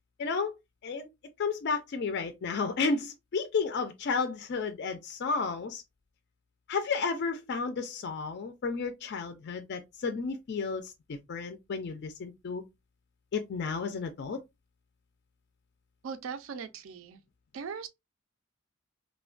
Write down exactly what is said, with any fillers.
You know, and it, it comes back to me right now. And speaking of childhood and songs, have you ever found a song from your childhood that suddenly feels different when you listen to it now as an adult? Well, definitely. There's